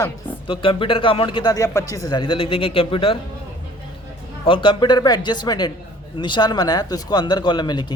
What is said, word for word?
तो कंप्यूटर का अमाउंट कितना दिया, पच्चीस हज़ार। इधर लिख देंगे कंप्यूटर, और कंप्यूटर पे एडजस्टमेंट निशान बनाया तो इसको अंदर कॉलम में लिखेंगे।